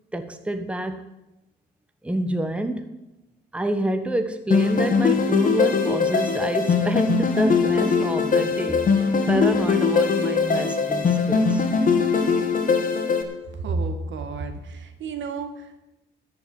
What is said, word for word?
texted back enjoined. I had to explain that my phone was possessed. I spent the rest of the day paranoid about my messaging skills. Oh God. You know,